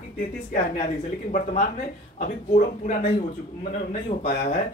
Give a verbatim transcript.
तैंतीस के आने आदेश है, लेकिन वर्तमान में अभी कोरम पूरा नहीं हो चुका नहीं हो पाया है।